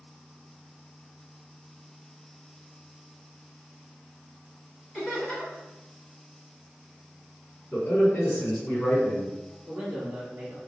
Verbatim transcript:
So out of innocence, we write in. The window note made a